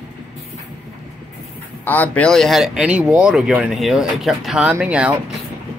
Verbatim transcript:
I barely had any water going in here. It kept timing out.